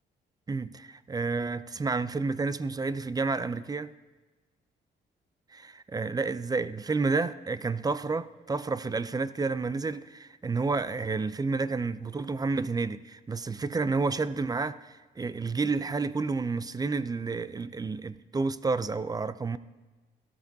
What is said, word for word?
مم. أه تسمع من فيلم تاني اسمه صعيدي في الجامعة الأمريكية؟ أه لا، ازاي الفيلم ده كان طفرة طفرة في الألفينات كده لما نزل. ان هو آه، الفيلم ده كان بطولته محمد هنيدي، بس الفكرة ان هو شد معاه آه، الجيل الحالي كله من الممثلين ال- ال- ال- التوب ستارز او رقم